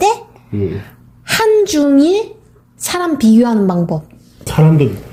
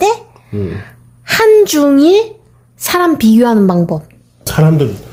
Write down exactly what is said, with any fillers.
때 음. 한중일 사람 비교하는 방법. 사람들